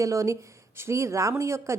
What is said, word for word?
లోని శ్రీరాముని యొక్క